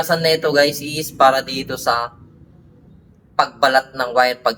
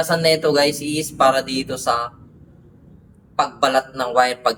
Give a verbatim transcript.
Saan neto guys is para dito sa pagbalat ng wire pag